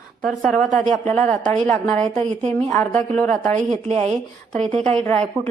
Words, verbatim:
तर सर्वात आधी आपल्याला रताळी लागणार आहे. तर इथे मी अर्धा किलो रताळी घेतली आहे. तर इथे काही ड्रायफ्रूट